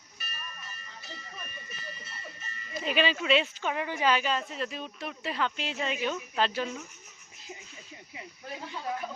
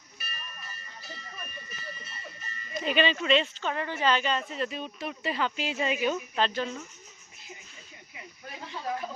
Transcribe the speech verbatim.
এখানে একটু রেস্ট করারও জায়গা আছে, যদি উঠতে উঠতে হাঁপিয়ে যায় কেউ তার জন্য।